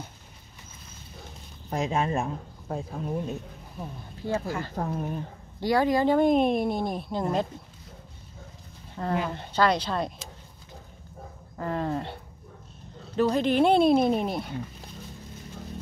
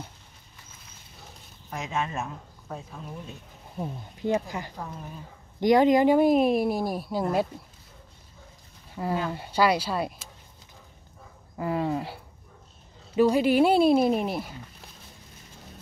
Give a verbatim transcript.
ไปด้านหลังไปทางนู้นอีกโอ้เพียบค่ะฟังนึงเดี๋ยวเดี๋ยวเดี๋ยวนี่นี่นี่หนึ่งเม็ดอ่าใช่ใช่อ่าดูให้ดีนี่นี่นี่นี่นี่